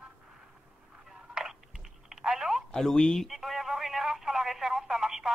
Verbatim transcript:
Allô? Allô, oui. Il doit y avoir une erreur sur la référence, ça marche pas.